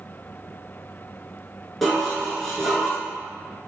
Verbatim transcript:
(no speech)